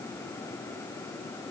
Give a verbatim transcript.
(no speech)